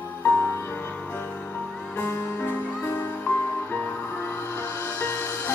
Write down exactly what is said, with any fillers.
(no speech)